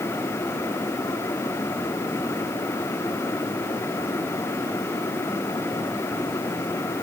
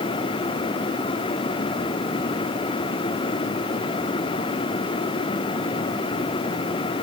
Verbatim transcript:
(no speech)